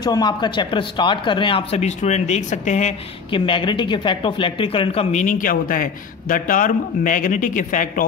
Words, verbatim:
जो हम आपका चैप्टर स्टार्ट कर रहे हैं, आप सभी स्टूडेंट देख सकते हैं कि magnetic effect of electric current का मीनिंग क्या होता है। The term magnetic effect of